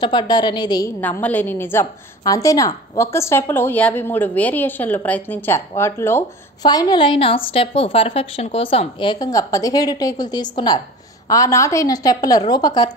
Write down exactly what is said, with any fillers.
కష్టపడ్డారనేది నమ్మలేని నిజం. అంతేనా, ఒక్క స్టెప్లో యాభై మూడు వేరియేషన్లు ప్రయత్నించారు. వాటిలో ఫైనల్ అయిన స్టెప్ పర్ఫెక్షన్ కోసం ఏకంగా పదిహేడు టేకులు తీసుకున్నారు. ఆ నాటైన స్టెప్పుల రూపకర్త